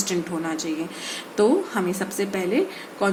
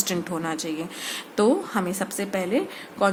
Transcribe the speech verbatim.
Constant होना चाहिए। तो हमें सबसे पहले